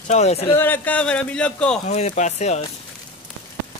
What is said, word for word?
Chao, de la cámara, mi loco. Me voy de paseo.